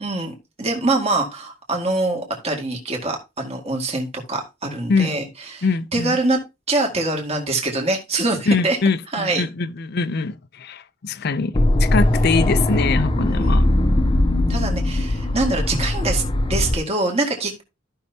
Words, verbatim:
うん。で、まあまあ、あの辺りに行けば、あの、温泉とかあるんうん、で、うん、うん、手軽なっちゃ手軽なんですけどね。そのうん、う辺で。ん、うん、うん、はい。うん、うん、うん。確かに。近くていいですね、箱根は。ただね、なんだろう、近いんです、ですけど、なんかき